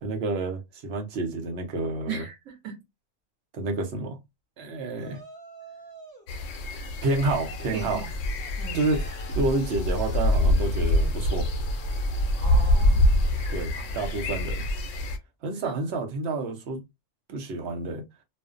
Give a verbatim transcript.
那个喜欢姐姐的那个的那个什么，诶，偏好偏好，就是如果是姐姐的话，大家好像都觉得不错。对，大部分人很少很少听到有说不喜欢的。